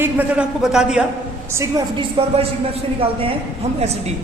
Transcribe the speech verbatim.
एक मेथड आपको बता दिया, sigma F D square by sigma F से निकालते हैं हम एस डी।